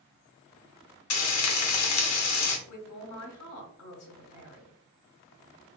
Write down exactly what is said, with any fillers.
With all my heart, answered the Fairy.